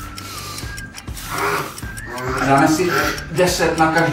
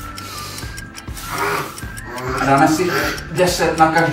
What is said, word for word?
Jangan sih, just set makan.